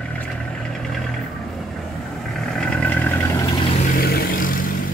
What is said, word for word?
(no speech)